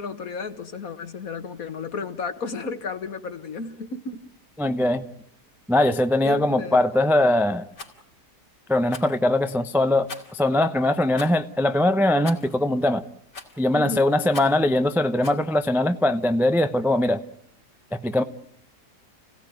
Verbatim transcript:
la autoridad, entonces a veces era como que no le preguntaba cosas a Ricardo y me perdía. Ok. Nada, yo sí he tenido como Este, partes de reuniones con Ricardo que son solo, o sea, una de las primeras reuniones, él- en la primera reunión él nos explicó como un tema. Y yo me lancé una semana leyendo sobre teoría de marcos relacionales para entender y después como, mira, explícame